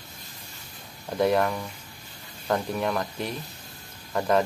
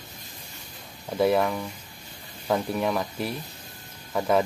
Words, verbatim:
ada yang rantingnya mati, ada